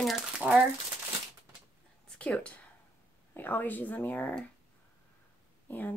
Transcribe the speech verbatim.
in your car. It's cute. I always use a mirror. And